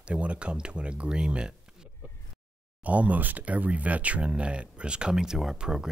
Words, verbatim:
They want to come to an agreement. Almost every veteran that is coming through our program